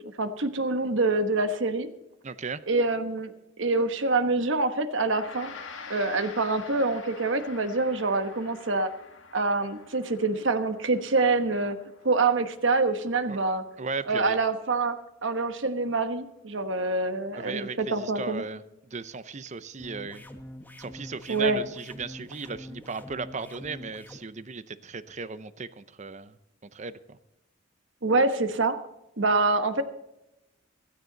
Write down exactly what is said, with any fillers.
enfin tout au long de de la série OK. et hem et au fur et à mesure, en fait, à la fin, heu, elle part un peu en cacahuète, on va dire, genre elle commence à à tu sais, c'était une fervente chrétienne, heu, pro armes et cetera et au final, ben, Ouais, heu, puis à avec la fin, elle enchaîne les maris, genre, heu, Ave elle avec pète un les peu un histoires, câble. heu, de son fils aussi, heu, son fils au final, si Ouais. j'ai bien suivi, il a fini par un peu la pardonner, même si au début il était très, très remonté contre, heu, contre elle, quoi. Ouais, c'est ça. Bah, en fait